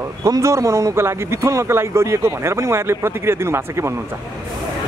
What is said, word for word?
कमजोर बनाउनको लागि बिथोल्नको लागि गरिएको भनेर पनि उहाँहरूले प्रतिक्रिया दिनुभएको छ के भन्नुहुन्छ?